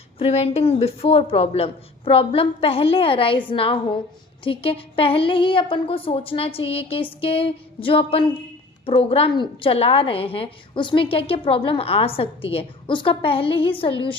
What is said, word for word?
preventing before problem, problem पहले arise ना हो, ठीक है, पहले ही अपन को सोचना चाहिए कि इसके जो अपन प्रोग्राम चला रहे हैं उसमें क्या क्या प्रॉब्लम आ सकती है, उसका पहले ही सोल्यूशन